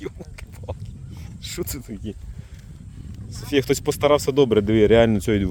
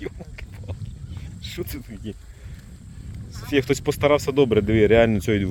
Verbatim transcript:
Що це таке? Софія, хтось постарався добре, диви, реально цього